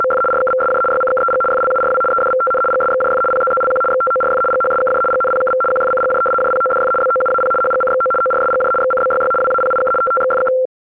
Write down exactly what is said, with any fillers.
(no speech)